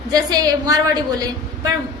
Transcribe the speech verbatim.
जसे मारवाडी बोले, पण